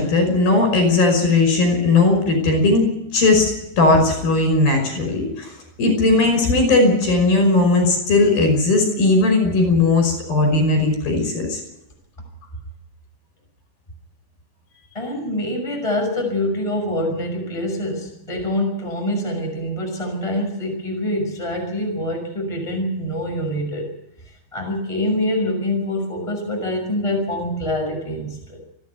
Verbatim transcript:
No exaggeration, no pretending, just thoughts flowing naturally. It reminds me that genuine moments still exist even in the most ordinary places. And maybe that's the beauty of ordinary places. They don't promise anything, but sometimes they give you exactly what you didn't know you needed. I came here looking for focus, but I think I found clarity instead.